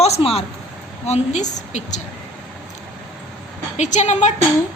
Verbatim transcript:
cross mark on this picture. Picture number two.